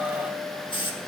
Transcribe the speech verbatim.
(no speech)